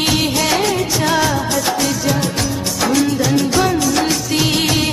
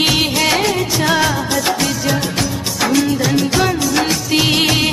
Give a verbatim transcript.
है चाहत जब कुंदन बनती